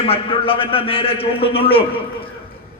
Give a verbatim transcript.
മറ്റുള്ളവന്റെ നേരെ ചൂണ്ടുന്നുള്ളൂ.